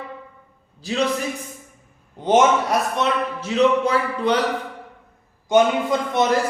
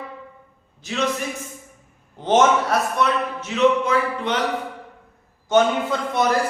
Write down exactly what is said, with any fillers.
zero six, wall asphalt zero point one two, conifer forest